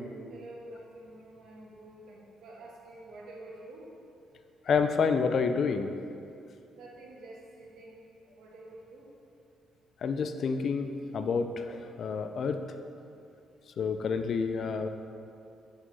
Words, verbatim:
Hello, good afternoon. I'm good. Thank you for asking. What about you? I am fine. What are you doing? Nothing, just sitting. What about you? I'm just thinking about uh, Earth. So currently, uh,